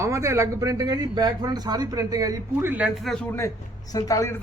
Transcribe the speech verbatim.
ਆਵਾਂ ਤੇ ਅਲੱਗ ਪ੍ਰਿੰਟਿੰਗ ਹੈ ਜੀ, ਬੈਕ ਫਰੰਟ ਸਾਰੀ ਪ੍ਰਿੰਟਿੰਗ ਹੈ ਜੀ, ਪੂਰੀ ਲੈਂਥ ਦੇ ਸੂਟ ਨੇ। ਸੰਤਾਲੀ